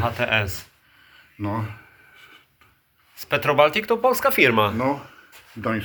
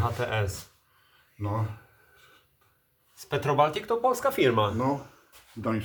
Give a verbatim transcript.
H T S. No. Z Petrobaltic to polska firma. No.